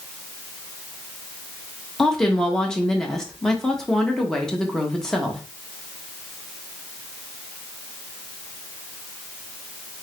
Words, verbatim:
Often while watching the nest, my thoughts wandered away to the grove itself.